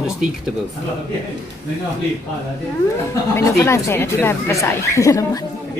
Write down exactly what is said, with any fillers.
สติ๊กเตอร์เมนูฝรั่งเศสอธิบายภาษาเยอรมัน